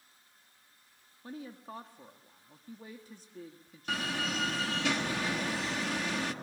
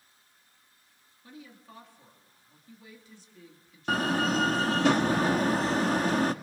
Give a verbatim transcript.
When he had thought for a while, he waved his big...